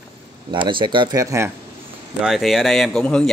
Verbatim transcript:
là nó sẽ có effect ha. Rồi thì ở đây em cũng hướng dẫn